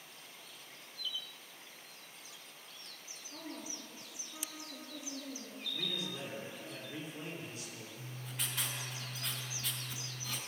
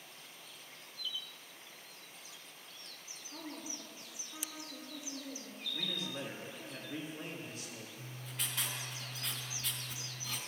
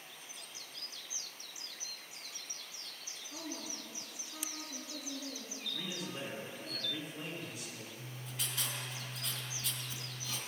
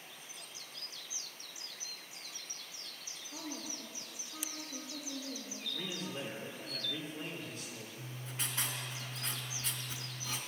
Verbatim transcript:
Three years later, he had reflamed his smoke.